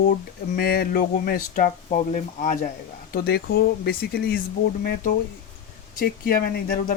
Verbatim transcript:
Board में लोगों में स्टॉक प्रॉब्लम आ जाएगा। तो देखो बेसिकली इस बोर्ड में तो चेक किया मैंने, इधर उधर